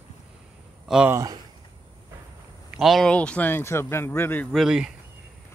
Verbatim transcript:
Uh, all of those things have been really, really